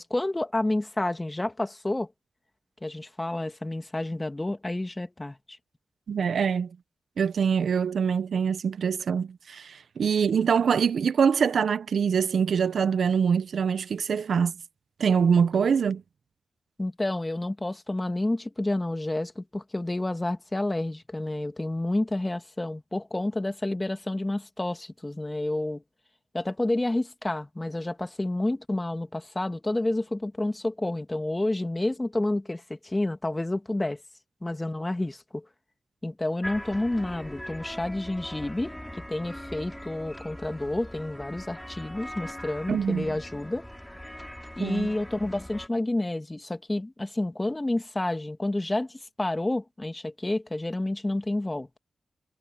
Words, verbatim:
Quando a mensagem já passou, que a gente fala essa mensagem da dor, aí já é tarde. É, é, eu tenho, eu também tenho essa impressão. E então, qua- e, e quando você tá na crise, assim, que já tá doendo muito, geralmente o que que você faz? Tem alguma coisa? Então, eu não posso tomar nenhum tipo de analgésico porque eu dei o azar de ser alérgica, né? Eu tenho muita reação por conta dessa liberação de mastócitos, né? Eu, eu até poderia arriscar, mas eu já passei muito mal no passado, toda vez eu fui para o pronto-socorro. Então, hoje, mesmo tomando quercetina, talvez eu pudesse, mas eu não arrisco. Então, eu não tomo nada. Eu tomo chá de gengibre, que tem efeito contra a dor, tem vários artigos mostrando que ele Uhum. ajuda. E Sim. eu tomo bastante magnésio. Só que, assim, quando a mensagem, quando já disparou a enxaqueca, geralmente não tem volta.